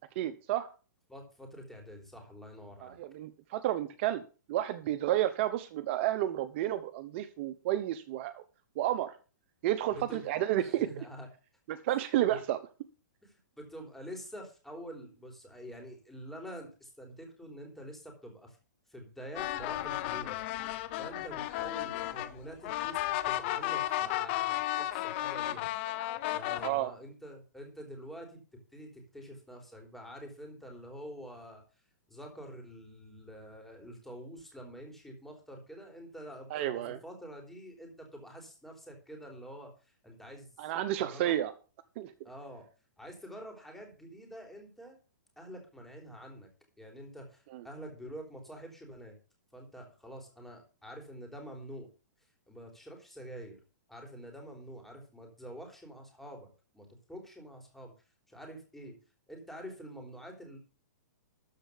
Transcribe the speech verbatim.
اكيد صح. فتره اعدادي صح، الله ينور عليك. هي بنت فتره بنت كلب الواحد بيتغير فيها. بص بيبقى اهله مربينه وبيبقى نظيف وكويس و... وقمر، يدخل فتره اعدادي دي ما تفهمش اللي بيحصل. بتبقى لسه في اول، بص يعني اللي انا استنتجته ان انت لسه بتبقى في بدايات مراحل الحياه، فانت بتحاول هرمونات اه انت انت دلوقتي بتبتدي تكتشف نفسك بقى، عارف انت اللي هو ذكر الطاووس لما يمشي يتمخطر كده، انت ايوه في الفتره دي انت بتبقى حاسس نفسك كده اللي هو انت عايز، انا عندي شخصيه اه عايز تجرب حاجات جديده انت اهلك مانعينها عنك. يعني انت اهلك بيقولوا لك ما تصاحبش بنات، فانت خلاص انا عارف ان ده ممنوع، ما تشربش سجاير، عارف ان ده ممنوع، عارف ما تزوغش مع اصحابك، ما تخرجش مع اصحابك، مش عارف ايه، انت عارف الممنوعات ال...